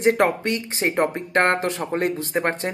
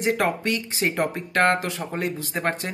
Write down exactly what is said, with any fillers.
যে টপিক সেই টপিকটা তো সকলেই বুঝতে পারছেন।